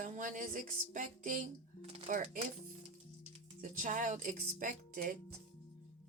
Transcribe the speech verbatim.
someone is expecting, or if the child expected